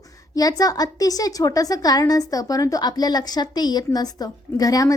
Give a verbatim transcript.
याचं अतिशय छोटंसं कारण असतं, परंतु आपल्या लक्षात ते येत नसतं. घरामध्ये